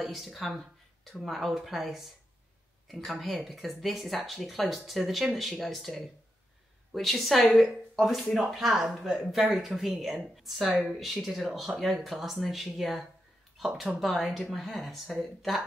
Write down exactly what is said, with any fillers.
that used to come to my old place can come here, because this is actually close to the gym that she goes to, which is so obviously not planned, but very convenient. So she did a little hot yoga class and then she uh, hopped on by and did my hair. So that